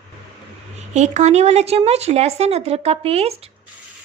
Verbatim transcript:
एक खाने वाला चम्मच लहसुन अदरक का पेस्ट,